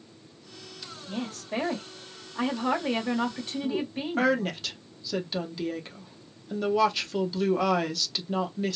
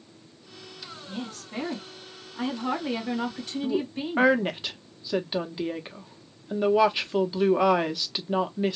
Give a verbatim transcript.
Yes, very. I have hardly ever an opportunity of being. Burnett, said Don Diego, and the watchful blue eyes did not miss